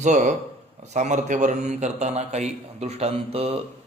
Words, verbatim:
सामर्थ्य वर्णन करताना काही दृष्टांत